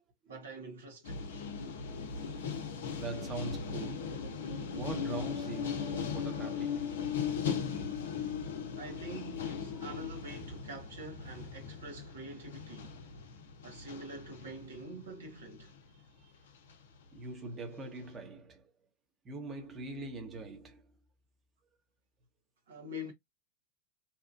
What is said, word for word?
but I'm interested. That sounds cool. What draws you to photography? I think it's another way to capture and express creativity, uh, similar to painting but different. You should definitely try it. You might really enjoy it. Uh, maybe